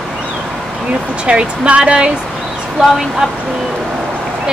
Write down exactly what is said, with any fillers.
Beautiful cherry tomatoes, just flowing up the